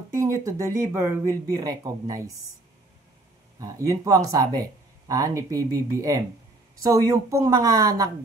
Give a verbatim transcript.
continue to deliver will be recognized. Uh, yun po ang sabi uh, ni P B B M. So, yung pong mga nag